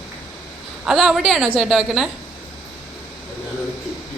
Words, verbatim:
അത് അവിടെയാണോ ചേട്ടാ വെക്കണേ?